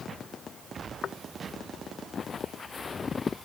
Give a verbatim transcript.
(no speech)